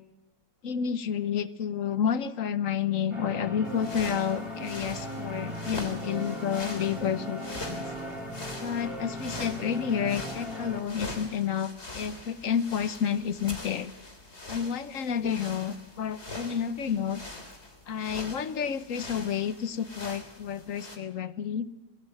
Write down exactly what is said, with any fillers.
Illegally to monitor mining or agricultural areas for, you know, illegal labor sources. But as we said earlier, tech alone isn't enough if enforcement isn't there. On one another note, or on another note, I wonder if there's a way to support workers directly